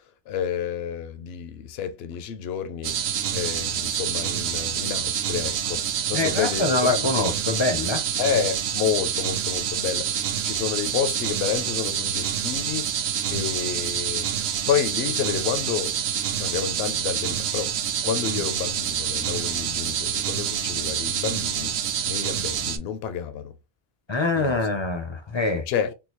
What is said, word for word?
ehm, di sette dieci giorni, ehm, insomma in in Austria, ecco. Non so Eh, se hai questa non la visto. conosco, bella? Eh, molto, molto, molto bella. Ci sono dei posti che veramente sono suggestivi e poi devi sapere quando, abbiamo in tanti tanti anni fa, però quando io ero bambino, che andavo con i miei genitori, cosa succedeva? Che i bambini negli alberghi non pagavano in Austria. Ah, eh. Cioè,